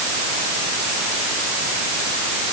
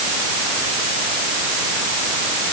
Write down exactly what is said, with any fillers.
(no speech)